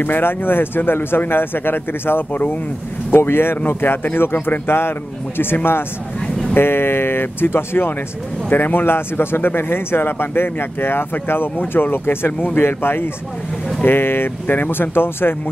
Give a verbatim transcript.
El primer año de gestión de Luis Abinader se ha caracterizado por un gobierno que ha tenido que enfrentar muchísimas eh, situaciones. Tenemos la situación de emergencia de la pandemia que ha afectado mucho lo que es el mundo y el país. Eh, tenemos entonces